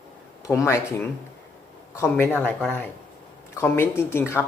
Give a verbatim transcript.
ผมหมายถึงคอมเมนต์อะไรก็ได้คอมเมนต์จริงๆครับ